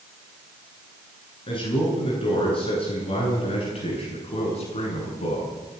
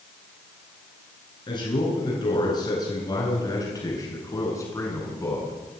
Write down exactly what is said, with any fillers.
As you open the door it sets in violent agitation a coiled spring up above.